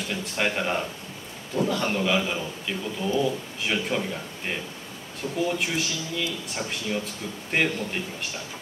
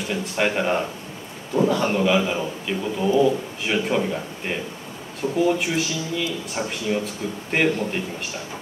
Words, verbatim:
人に伝えたらどんな反応があるだろうっていうことを非常に興味があって、そこを中心に作品を作って持っていきました。